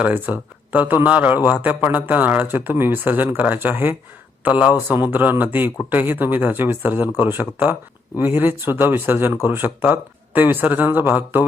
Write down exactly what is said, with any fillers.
करायचं तर तो नारळ वाहत्या पाण्यात त्या नारळाचे तुम्ही विसर्जन करायचे आहे। तलाव, समुद्र, नदी कुठेही तुम्ही त्याचे विसर्जन करू शकता। विहिरीत सुद्धा विसर्जन करू शकतात। ते विसर्जनाचा भाग तो